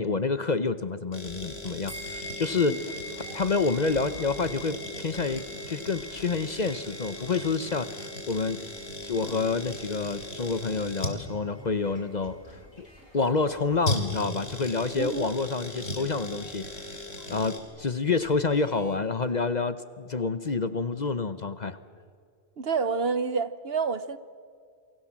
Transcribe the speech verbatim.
我那个课又怎么怎么怎么怎么怎么样，就是他们我们的聊聊话题会偏向于就是更趋向于现实这种，不会说是像我们我和那几个中国朋友聊的时候呢，会有那种网络冲浪，你知道吧？就会聊一些网络上一些抽象的东西，然后就是越抽象越好玩，然后聊聊就我们自己都绷不住那种状态。对，我能理解，因为我现